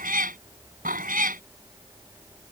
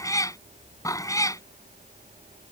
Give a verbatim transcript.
(no speech)